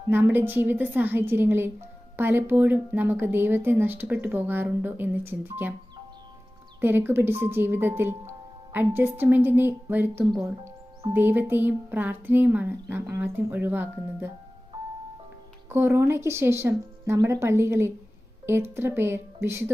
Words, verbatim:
നമ്മുടെ ജീവിത സാഹചര്യങ്ങളിൽ പലപ്പോഴും നമുക്ക് ദൈവത്തെ നഷ്ടപ്പെട്ടു പോകാറുണ്ടോ എന്ന് ചിന്തിക്കാം. തിരക്ക് പിടിച്ച ജീവിതത്തിൽ അഡ്ജസ്റ്റ്മെൻറ്റിനെ വരുത്തുമ്പോൾ ദൈവത്തെയും പ്രാർത്ഥനയുമാണ് നാം ആദ്യം ഒഴിവാക്കുന്നത്. കൊറോണയ്ക്ക് ശേഷം നമ്മുടെ പള്ളികളിൽ എത്ര പേർ വിശുദ്ധ